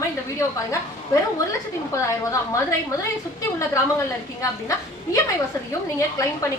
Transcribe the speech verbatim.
இந்த வீடியோ பாருங்க, வெறும் ஒரு லட்சத்தி முப்பதாயிரம் ரூபாய் தான். மதுரை மதுரையை சுற்றி உள்ள கிராமங்கள்ல இருக்கீங்க அப்படின்னா இஎம்ஐ வசதியும் நீங்க கிளைம் பண்ணி